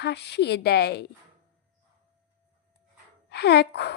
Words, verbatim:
ভাসিয়ে দেয়। এখন